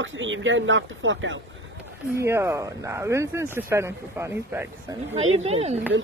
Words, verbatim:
You're getting knocked the fuck out. Yo, nah, Vincent's just fighting for fun. He's practicing. How you been?